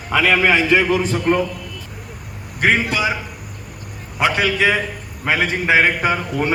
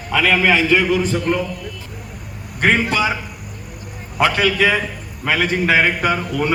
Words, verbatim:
आणि आम्ही एन्जॉय करू शकलो. ग्रीन पार्क हॉटेल के मॅनेजिंग डायरेक्टर ओनर